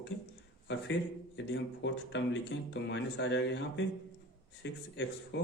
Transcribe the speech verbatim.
Okay. और फिर यदि हम फोर्थ टर्म लिखें तो माइनस आ जाएगा यहाँ पे सिक्स एक्स फोर